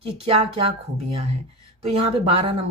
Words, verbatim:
कि क्या क्या खूबियां हैं। तो यहाँ पे बारह नंबर